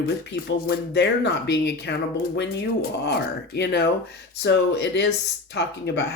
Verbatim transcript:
with people when they're not being accountable when you are, you know? So it is talking about